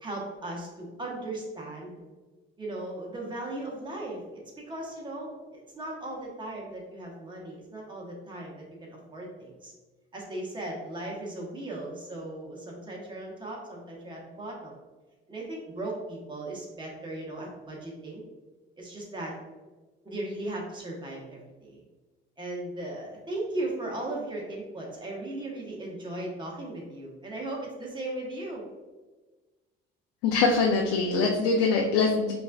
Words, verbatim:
help us to understand, you know, the value of life. It's because, you know, it's not all the time that you have money. It's not all the time that you can afford things. As they said, life is a wheel. So sometimes you're on top, sometimes you're at the bottom. And I think broke people is better, you know, at budgeting. It's just that they really have to survive every day. And uh, thank you for all of your inputs. I really, really enjoyed talking with you. And I hope it's the same with you. Definitely. Let's do the next. Let's